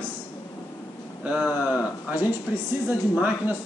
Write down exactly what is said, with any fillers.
Uh, a gente precisa de máquinas